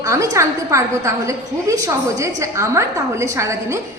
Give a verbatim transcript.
আমি জানতে পারবো তাহলে খুবই সহজে যে আমার তাহলে সারাদিনে